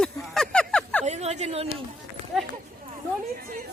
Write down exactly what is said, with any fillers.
ওই হচ্ছে ননি ননি